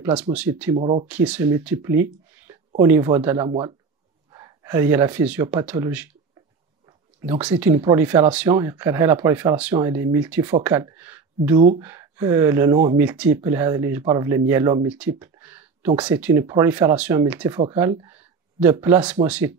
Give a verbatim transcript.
plasmocytes tumoraux qui se multiplient au niveau de la moelle. Il y a la physiopathologie. Donc c'est une prolifération, et la prolifération elle est multifocale, d'où euh, le nom multiple, le myélome multiple. Donc c'est une prolifération multifocale de plasmocytes